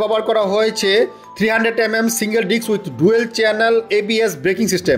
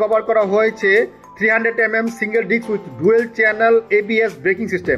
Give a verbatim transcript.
Cover করা হয়েছে three hundred M am single disc with dual channel ABS braking system.